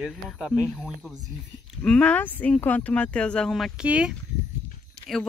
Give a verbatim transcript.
Mesmo tá bem ruim, inclusive. Mas, enquanto o Matheus arruma aqui, eu vou